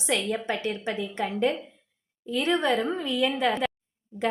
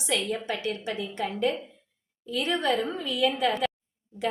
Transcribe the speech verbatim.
செய்யப்பட்டிருப்பதைக் கண்டு இருவரும் வியந்தனர்.